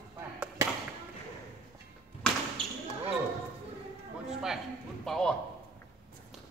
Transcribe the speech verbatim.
Smash. Good. Good smash. Good power.